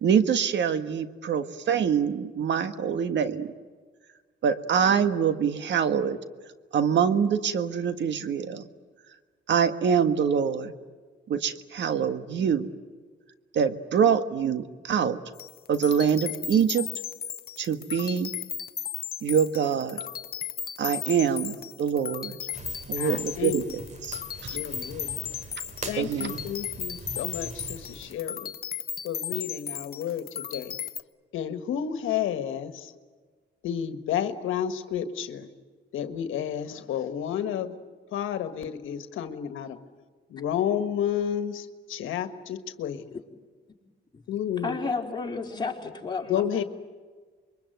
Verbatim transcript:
neither shall ye profane my holy name, but I will be hallowed among the children of Israel. I am the Lord, which hallow you, that brought you out of the land of Egypt to be your God. I am the Lord. Leviticus. Thank you, thank you so much, Sister Sherry, for reading our word today. And who has the background scripture that we asked for? One of part of it is coming out of Romans chapter twelve. Who- I have Romans chapter twelve. Go ahead.